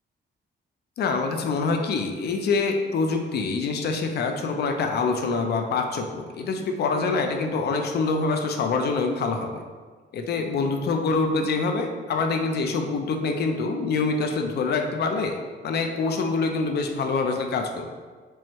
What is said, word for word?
না, আমার কাছে মনে হয় কি, এই যে প্রযুক্তি, এই জিনিসটা শেখার ছোট কোনো একটা আলোচনা বা পাঠচক্র, এটা যদি করা যায় না, এটা কিন্তু অনেক সুন্দরভাবে আসলে সবার জন্যই ভালো হবে। এতে বন্ধুত্ব গড়ে উঠবে যেভাবে, আবার দেখবেন যে এসব উদ্যোগ নিয়ে কিন্তু নিয়মিত আসলে ধরে রাখতে পারলে, মানে এই কৌশলগুলো কিন্তু বেশ ভালোভাবে আসলে কাজ করবে।